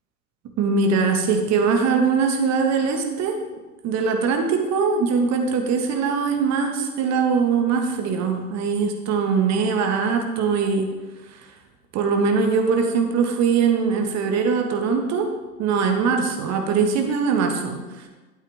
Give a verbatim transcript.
Mira, si es que vas a alguna ciudad del este del Atlántico, yo encuentro que ese lado es más el lado más frío. Ahí esto neva harto y por lo menos yo, por ejemplo, fui en, en febrero a Toronto, no, en marzo, a principios de marzo.